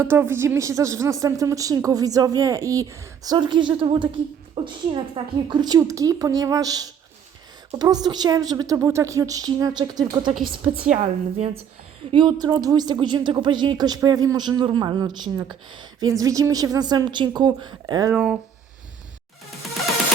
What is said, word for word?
No to widzimy się też w następnym odcinku, widzowie, i sorki, że to był taki odcinek taki króciutki, ponieważ po prostu chciałem, żeby to był taki odcineczek, tylko taki specjalny, więc jutro, dwudziestego dziewiątego października się pojawi może normalny odcinek, więc widzimy się w następnym odcinku. Elo.